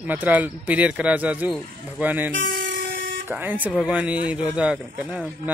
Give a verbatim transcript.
matral pirir karaza ju bhagwanen kain se bhagwani roda kana